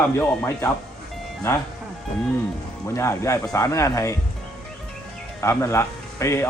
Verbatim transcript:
เดี๋ยวออกหมายจับนะอืมมันยากได้ประสานงานให้ตามนั่นละไป